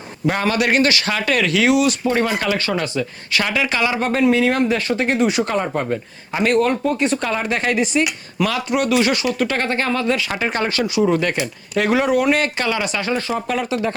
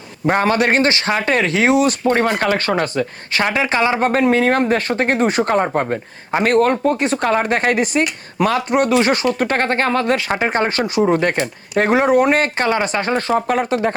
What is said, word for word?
ভাই আমাদের কিন্তু শার্টের হিউজ পরিমাণ কালেকশন আছে। শার্টের কালার পাবেন মিনিমাম দেড়শো থেকে দুইশো কালার পাবেন। আমি অল্প কিছু কালার দেখাই দিচ্ছি, মাত্র দুইশো সত্তর টাকা থেকে আমাদের শার্টের কালেকশন শুরু। দেখেন এগুলোর অনেক কালার আছে, আসলে সব কালার তো দেখা